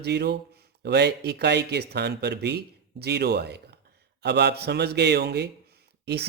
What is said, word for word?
Zero, वह इकाई के स्थान पर भी जीरो आएगा। अब आप समझ गए होंगे। इसी